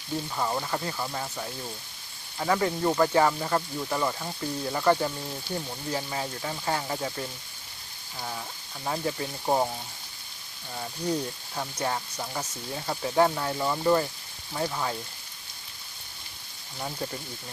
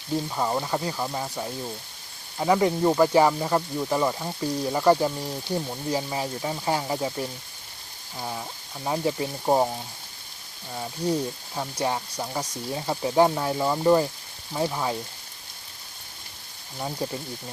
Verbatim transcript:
ดินเผานะครับที่เขามาอาศัยอยู่อันนั้นเป็นอยู่ประจำนะครับอยู่ตลอดทั้งปีแล้วก็จะมีที่หมุนเวียนมาอยู่ด้านข้างก็จะเป็นอ่าอันนั้นจะเป็นกล่องอ่าที่ทำจากสังกะสีนะครับแต่ด้านในล้อมด้วยไม้ไผ่อันนั้นจะเป็นอีก